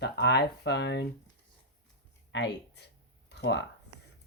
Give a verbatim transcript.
the iPhone eight Plus.